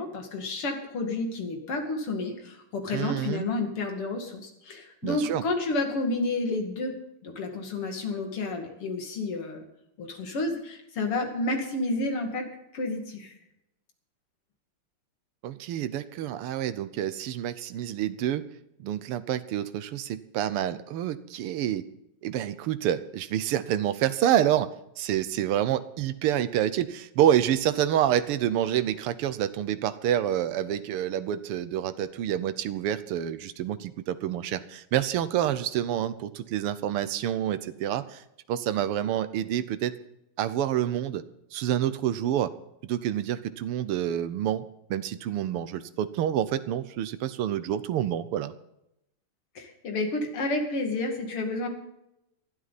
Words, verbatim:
parce que chaque produit qui n'est pas consommé représente Mmh. finalement une perte de ressources. Bien Donc, sûr. quand tu vas combiner les deux, donc la consommation locale et aussi euh, autre chose, ça va maximiser l'impact positif. OK, d'accord. Ah ouais, donc heu, si je maximise les deux, donc l'impact et autre chose, c'est pas mal. OK. Et ben, écoute, je vais certainement faire ça alors. C'est c'est vraiment hyper, hyper utile. Bon, et je vais certainement arrêter de manger mes crackers là tombés par terre, heu, avec, heu, la boîte, de ratatouille à moitié ouverte, heu, justement qui coûte un peu moins cher. Merci encore, hein, justement, hein, pour toutes les informations et cetera. Je pense que ça m'a vraiment aidé peut-être à voir le monde sous un autre jour, plutôt que de me dire que tout le monde, heu, ment, même si tout le monde ment. Je le spot non, en fait non, je c'est pas sous un autre jour, tout le monde ment, voilà. Eh bien, écoute, avec plaisir, si tu as besoin